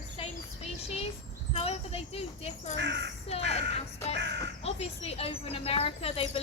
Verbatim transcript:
Same species, however they do differ in certain aspects. Obviously over in America they believe